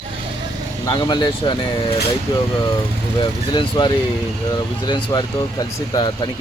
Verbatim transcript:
నాగమల్లేష్ అనే రైతు విజిలెన్స్ వారి విజిలెన్స్ వారితో కలిసి తనిఖీ